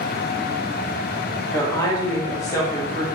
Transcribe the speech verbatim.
Our idea of self-improvement